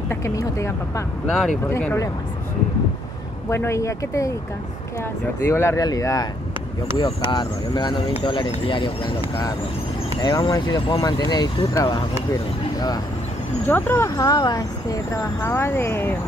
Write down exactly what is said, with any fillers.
Que mi hijo te diga papá. Claro, ¿y por no qué problemas? No? Sí. Bueno, ¿y a qué te dedicas? ¿Qué haces? Yo te digo la realidad. Yo cuido carros. Yo me gano veinte dólares diarios cuidando carros. Ahí vamos a ver si te puedo mantener. ¿Y tú trabajas? Confirmo. ¿Trabajas? Yo trabajaba, este, trabajaba de...